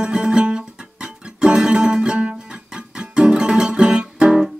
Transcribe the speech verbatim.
(no speech)